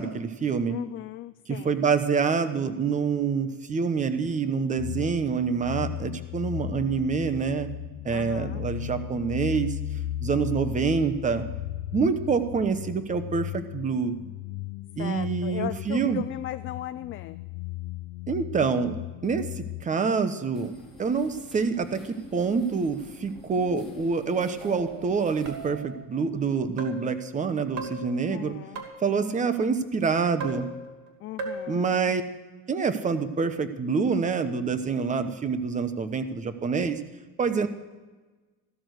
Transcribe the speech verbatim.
aquele filme? Uhum, Que foi sim. baseado num filme ali, num desenho anima é tipo num anime, né, eh, Aham. lá japonês, dos anos noventa, muito pouco conhecido, que é o Perfect Blue. Certo, E eu o assisti o filme filme, mas não o anime. Então, nesse caso, eu não sei até que ponto ficou o eu acho que o autor ali do Perfect Blue do do Black Swan, né, do Cisne Negro, Uhum. falou assim: "Ah, foi inspirado", Uhum. mas quem é fã do Perfect Blue, né, do desenho lá do filme dos anos noventa do japonês, pode dizer